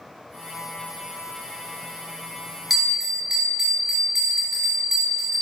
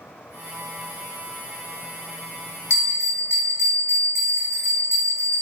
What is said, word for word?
(no speech)